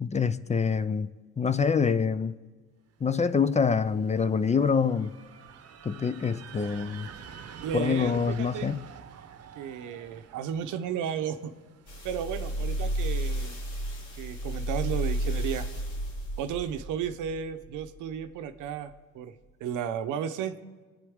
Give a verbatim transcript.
Este, no sé, de, no sé, ¿te gusta leer algún libro? ¿Tú ti- Este, Eh, juegos, no sé. fíjate que hace mucho no lo hago, pero bueno, ahorita que, que comentabas lo de ingeniería, otro de mis hobbies es, yo estudié por acá, por en la U A B C,